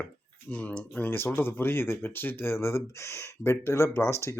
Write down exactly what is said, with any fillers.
ம். நீங்க சொல்றது புரியுது. பெட்ஷீட் அதாவது பெட்டுல பிளாஸ்டிக்